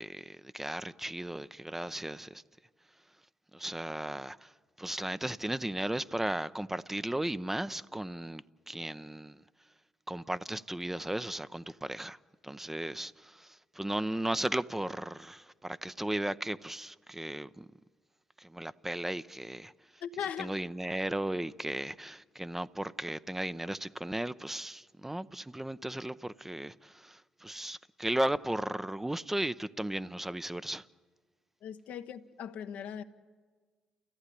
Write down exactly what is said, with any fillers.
eh, de que arre chido, de que gracias, este, o sea, pues la neta si tienes dinero es para compartirlo y más con quien compartes tu vida, ¿sabes? O sea, con tu pareja. Entonces, pues no, no hacerlo por, para que este güey vea que, pues, que, que me la pela y que, que tengo dinero y que, que no porque tenga dinero estoy con él, pues no, pues simplemente hacerlo porque, pues, que él lo haga por gusto y tú también, o sea, viceversa. Es que hay que aprender a